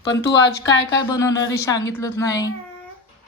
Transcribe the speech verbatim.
पण तू आज काय काय बनवणार आहे सांगितलंच नाही.